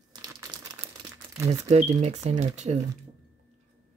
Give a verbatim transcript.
And it's good to mix in there too.